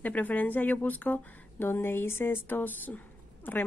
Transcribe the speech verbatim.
De preferencia yo busco donde hice estos